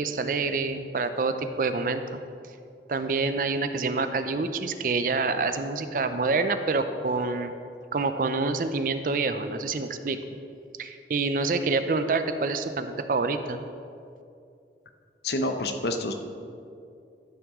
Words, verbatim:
Está alegre para todo tipo de momento. También hay una que se llama Kali Uchis, que ella hace música moderna, pero con, como con un sentimiento viejo, no sé si me explico. Y no sé, quería preguntarte, ¿cuál es tu cantante favorita? Sí, no, por supuesto.